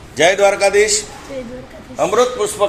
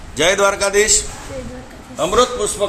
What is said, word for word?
જય દ્વારકાધીશ. અમૃત પુષ્પ